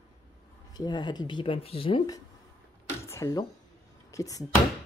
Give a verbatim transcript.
فيها هاد البيبان في الجنب كيتحلوا كيتسدوا.